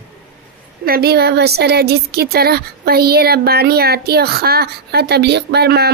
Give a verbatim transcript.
नबी व बशर है जिसकी तरफ वही रब्बानी आती है। खा व तबलीग पर